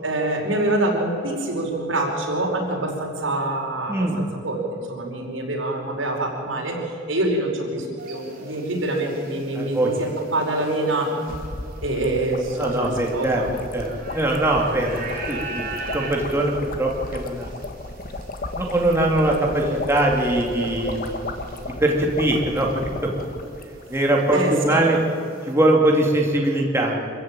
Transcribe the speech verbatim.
ehm, mi aveva dato un pizzico sul braccio, anche abbastanza Mh. abbastanza forte insomma, mi mi aveva m'aveva fatto male e io lì non ci ho visto più. Lì lì veramente mi mi Hai mi mi si è voglia. toppata la vena e No, sono no, beh certo, rimasto certo. Eh, no, no, beh, sì, sì, son persone purtroppo che non no o non hanno la capacità di di di percepire, no, nei rapporti Eh, sì. umani ci vuole un po' di sensibilità.